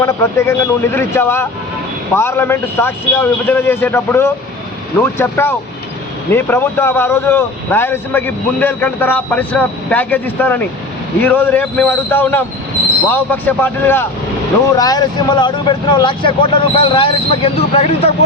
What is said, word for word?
మన ప్రత్యేకంగా నువ్వు నిధులు ఇచ్చావా? పార్లమెంటు సాక్షిగా విభజన చేసేటప్పుడు నువ్వు చెప్పావు నీ ప్రభుత్వం ఆ రోజు రాయలసీమకి బుందేల్ఖండ్ తరహా పరిశ్రమ ప్యాకేజ్ ఇస్తానని. ఈరోజు రేపు మేము అడుగుతూ ఉన్నాం, వామపక్ష పార్టీలుగా నువ్వు రాయలసీమలో అడుగు పెడుతున్నావు, లక్ష కోట్ల రూపాయలు రాయలసీమకి ఎందుకు ప్రకటించకపో